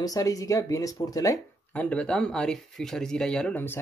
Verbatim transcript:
ለምሳሌ እዚህ ጋር ቤን ስፖርት ላይ አንድ በጣም አሪፍ ፊውቸር እዚህ ላይ ያለው ለምሳሌ